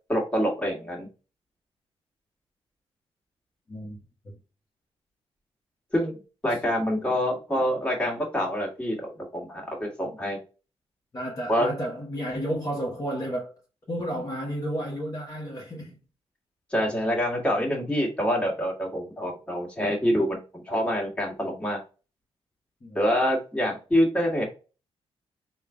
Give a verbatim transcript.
ตลกตลกอะไรอย่างนั้นซึ่งรายการมันก็ก็รายการก็เก่าแหละพี่เดี๋ยวเดี๋ยวผมหาเอาไปส่งให้น่าจะน่าจะมีอายุพอสมควรเลยแบบพูดออกมานี่รู้อายุได้เลยใช่ใช่รายการมันเก่านิดนึงพี่แต่ว่าเดี๋ยวเดี๋ยวเดี๋ยวผมเราเราแชร์พี่ดูมันผมชอบมากรายการตลกมากแต่ว่าอย่างที่เต้เพจ